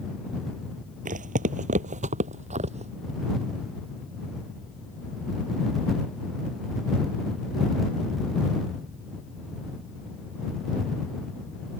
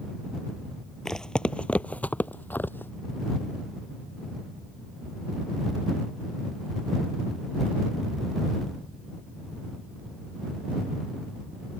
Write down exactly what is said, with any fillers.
(no speech)